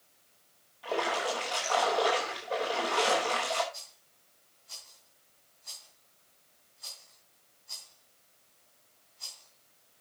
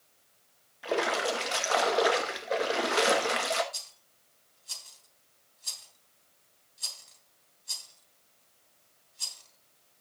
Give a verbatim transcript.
(no speech)